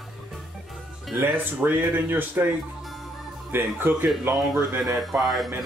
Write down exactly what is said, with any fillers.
less red in your steak, then cook it longer than that five minutes.